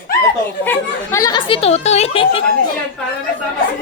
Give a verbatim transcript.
Malakas ni Toto eh. Panis yan, parang nagmamasin.